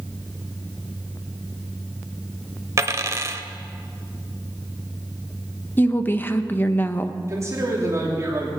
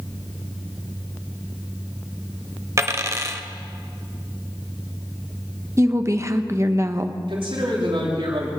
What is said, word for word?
He will be happier now. Consider that I'm here.